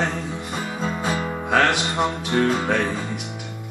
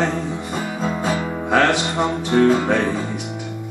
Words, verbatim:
has come too late.